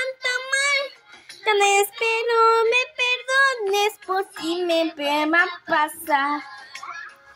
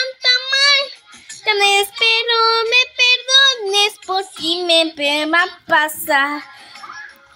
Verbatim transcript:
tanto mal. También espero me perdones por si me va a pasar.